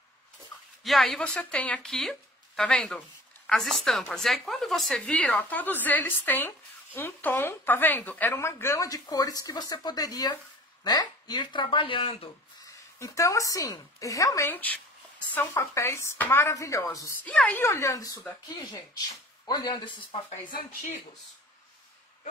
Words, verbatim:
E aí você tem aqui, tá vendo? As estampas. E aí quando você vira, ó, todos eles têm um tom, tá vendo? Era uma gama de cores que você poderia, né, ir trabalhando. Então, assim, realmente são papéis maravilhosos. E aí, olhando isso daqui, gente, olhando esses papéis antigos,